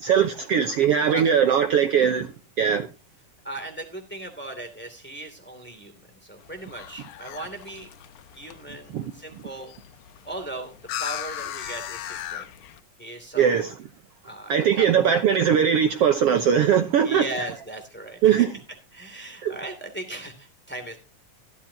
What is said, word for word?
self skills. He having a not like a yeah. Uh, and the good thing about it is he is only human. So pretty much, I want to be human, simple. Although the power that we get is his brain. He is so, yes. Uh, I think uh, the Batman is a very rich person also. Yes, that's correct. All right, I think time is